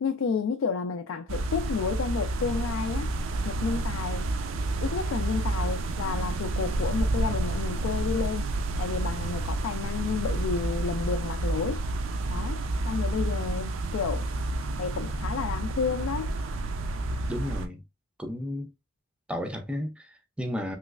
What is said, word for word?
Nhưng thì như kiểu là mình cảm thấy tiếc nuối cho một tương lai á, một nhân tài, ít nhất là nhân tài và là trụ cột của một cái gia đình ở miền quê đi lên. Tại vì bạn này có tài năng nhưng bởi vì lầm đường lạc lối đó, xong rồi bây giờ kiểu thầy cũng khá là đáng thương đó. Đúng rồi, cũng tội thật á. Nhưng mà